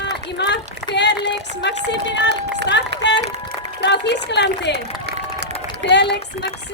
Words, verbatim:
Í mark Felix Maximian Starker frá Þýskalandi. Felix Maximian